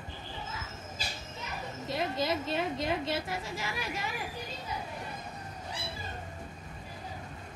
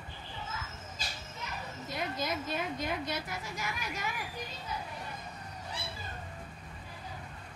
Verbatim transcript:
गया गया गया गया गया चाचा जा रहा है जा रहा है।